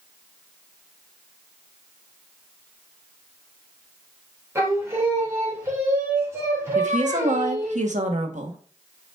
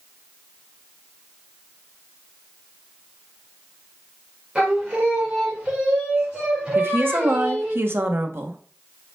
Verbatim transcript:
If he is alive, he is honorable.